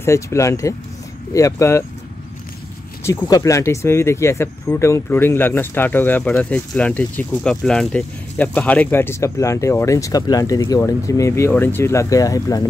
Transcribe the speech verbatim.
Size plant है। ये आपका चीकू का प्लांट है। इसमें भी देखिए ऐसा फ्रूट एवं फ्लोरिंग लगना स्टार्ट हो गया। बड़ा साइज प्लांट है, चीकू का प्लांट है। ये आपका हर एक वैराइटीज का प्लांट है। ऑरेंज का प्लांट है, देखिए ऑरेंज में भी ऑरेंज लग गया है प्लांट में।